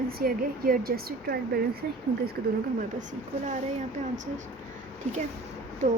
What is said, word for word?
Balance ये गया, ये एडजस्टेड ट्रायल बैलेंस है क्योंकि इसके दोनों का हमारे पास इक्वल आ रहा है यहाँ पे आंसर्स, ठीक है। तो